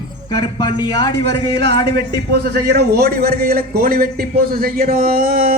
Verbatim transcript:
கருப்பாண்டி ஆடி வருகையில ஆடி வெட்டி பூசை செய்யறோம், ஓடி வருகையில கோழி வெட்டி பூசை செய்யறோம்.